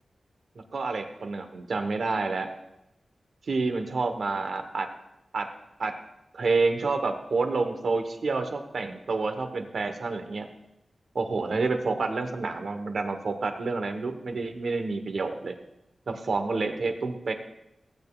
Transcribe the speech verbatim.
แล้วก็อะไรคนหนึ่งอะผมจำไม่ได้แล้วที่มันชอบมาอัดอัดอัดเพลงชอบแบบโพสต์ลงโซเชียลชอบแต่งตัวชอบเป็นแฟชั่นอะไรเงี้ยโอ้โหแล้วที่เป็นโฟกัสเรื่องสนามมันมันดันมาโฟกัสเรื่องอะไรไม่รู้ไม่ได้ไม่ได้มีประโยชน์เลยแล้วฟอร์มก็เละเทะตุ้มเป๊ก